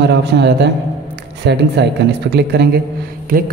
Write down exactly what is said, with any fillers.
हमारा ऑप्शन आ जाता है सेटिंग्स आइकन, इस पर क्लिक करेंगे। क्लिक